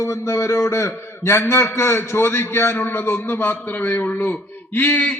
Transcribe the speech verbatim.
എന്നവരോട് ഞങ്ങൾക്ക് ചോദിക്കാനുള്ളത് ഒന്ന് മാത്രമേ ഉള്ളൂ. ഈ